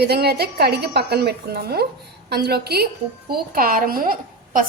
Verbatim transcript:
ఈ విధంగా అయితే కడిగి పక్కన పెట్టుకున్నాము. అందులోకి ఉప్పు, కారము,